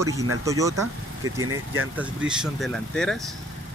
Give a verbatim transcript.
Original Toyota, que tiene llantas Bridgestone delanteras.